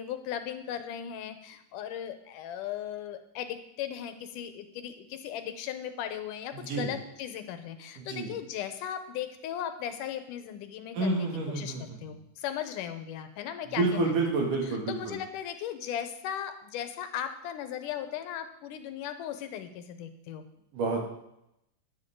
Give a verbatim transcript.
वो क्लबिंग कर रहे हैं और अ, एडिक्टेड हैं किसी किरी किसी एडिक्शन में पड़े हुए हैं या कुछ जी, गलत चीज़ें कर रहे हैं। तो जी। देखिए जैसा आप देखते हो आप वैसा ही अपनी ज़िंदगी में हुँ, करने हुँ, की हुँ, हुँ, कोशिश हुँ, हुँ। करते हो। समझ रहे होंगे आप, है ना मैं क्या बिल्कुल, कहना चाह रही बिल्कुल, हूँ? बिल्कुल, तो मुझे बिल्कुल। लगता है देखिए जैसा जैसा आपका नज़रिया होता है ना आप पूरी दुनिया को उसी तरीके से देखते हो। बहुत